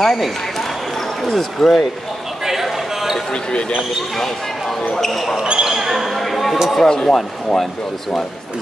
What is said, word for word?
Timing. This is great. three three again, this is nice. You can throw one, one, just one.